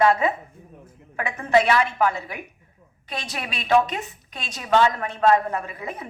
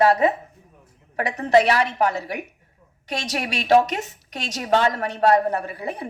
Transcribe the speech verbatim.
படத்தின் தயாரிப்பாளர்கள் K J P talkies K J Balamani பார்வன் அவர்களை